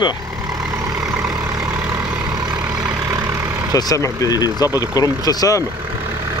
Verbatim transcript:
استاذ سامح بيظبط الكروم. استاذ سامح